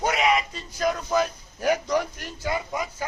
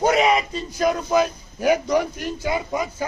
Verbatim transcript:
पुरे तीनशे रुपये एक दोन तीन चार पाच सहा